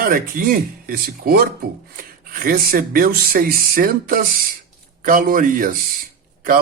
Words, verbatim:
aqui, esse corpo, recebeu seiscentas calorias.